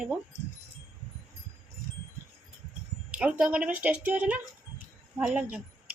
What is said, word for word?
নেব। আর তরকারি বেশ টেস্টি হয়েছে না, ভালো লাগছে।